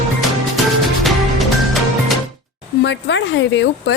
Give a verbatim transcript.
Matwad highway ઉપર